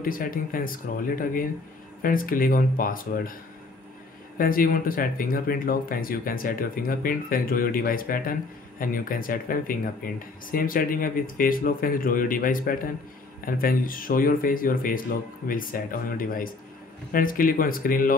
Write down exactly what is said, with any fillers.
setting, friends, scroll it again. Friends, click on password. Friends, you want to set fingerprint lock. Friends, you can set your fingerprint. Friends, draw your device pattern and you can set your fingerprint. Same setting up with face lock. Friends, draw your device pattern and when you show your face, your face lock will set on your device. Friends, click on screen lock.